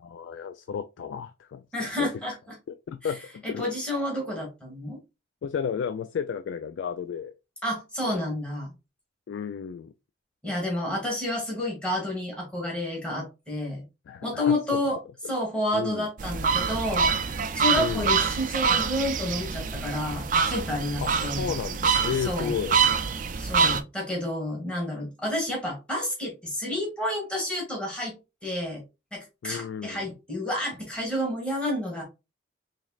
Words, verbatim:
ああ、いや、揃ったわって感じですね。え、ポジションはどこだったの？そしたら、じゃあ、まあ、背高くないからガードで。あ、そうなんだ。うん。いや、でも私はすごいガードに憧れがあって、もともとそうフォワードだったんだけど、中学校で身長がぐーんと伸びちゃったから、センターになって。そうなんですね。そう。そう。だけど、なんだろう。私やっぱバスケってスリーポイントシュートが入って、なんかカッて入って、うわーって会場が盛り上がるのが